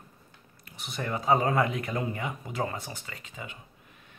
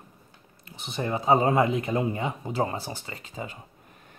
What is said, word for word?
Så säger vi att alla de här är lika långa och drar med en sån streck där. Så.